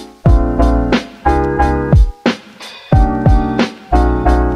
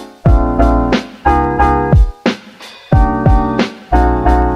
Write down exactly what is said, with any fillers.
(no speech)